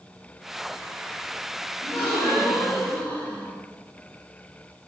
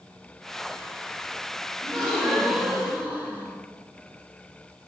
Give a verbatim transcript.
(no speech)